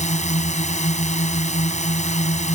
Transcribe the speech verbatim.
(no speech)